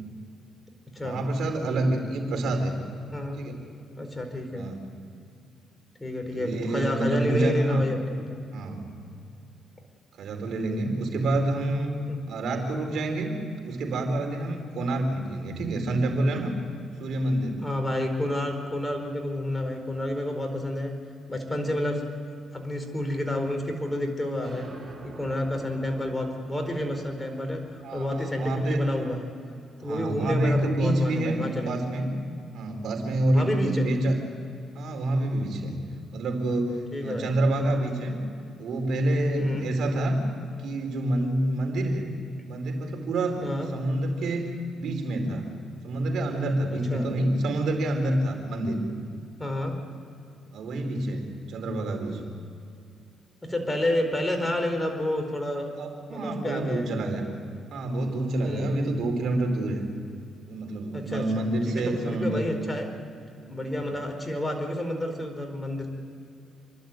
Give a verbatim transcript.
अच्छा। महाप्रसाद अलग है, ये प्रसाद है। हाँ ठीक है। अच्छा ठीक है। हाँ ठीक है ठीक है, ये खजा खजा ले पूजा। लेंगे ना भैया, ठीक है। हाँ खजा तो ले लेंगे, उसके बाद हम हम्म, अ, रात को रुक जाएंगे। उसके बाद वाला दिन हम कोणार्क निकलेंगे, ठीक है, सन टेम्पल है ना, सूर्य मंदिर। हाँ भाई, कोणार्क कोणार्क मेरे को घूमना है भाई, कोणार्क मेरे को बहुत पसंद है। बचपन से मतलब अपनी स्कूल की किताबों में उसकी फ़ोटो देखते हुए आ रहे हैं कि कोणार्क का सन टेम्पल बहुत बहुत ही फेमस सन टेम्पल है, और हाँ बहुत ही वहाँ पे। साइंटिफिकली बना हुआ है। तो वो भी हाँ वहाँ घूमने का पे मेरा एक बहुत बीच भी मन है है वहाँ चलेंगे। पास में। हाँ पास में, और वहाँ भी एक बीच है। बीच है। हाँ वहाँ पे भी बीच है, ठीक मतलब है अ, भाई। चंद्रभागा बीच है। वो पहले हम्म। ऐसा था कि जो मन, मंदिर है, मंदिर मतलब पूरा हाँ। समुद्र के बीच में था। समुद्र के अंदर था, बीच अच्छा। में तो नहीं, समुद्र के अंदर था मंदिर। हाँ। अ, वही बीच है, चंद्रभागा बीच। अच्छा, पहले पहले था लेकिन अब वो थोड़ा अब मतलब हाँ उस पे आ बहुत गया दूर है। चला गया। हाँ बहुत दूर चला गया, अभी तो दो किलोमीटर दूर है, मतलब अच्छा स- अच्छा, मंदिर फिर से तो फिर भी भाई समुंदर। अच्छा है। बढ़िया, मतलब अच्छी हवा आती होगी समंदर से उधर मंदिर।